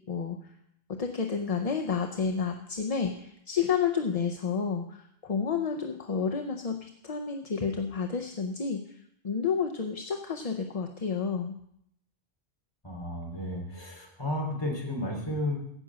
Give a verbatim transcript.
뭐 어떻게든 간에 낮에나 아침에 시간을 좀 내서 공원을 좀 걸으면서 비타민 D를 좀 받으시든지 운동을 좀 시작하셔야 될 것 같아요. 아 네. 아 근데 지금 말씀